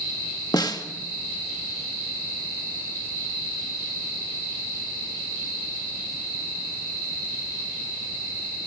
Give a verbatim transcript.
(no speech)